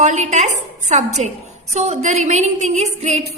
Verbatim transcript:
call it as subject. So the remaining thing is grateful.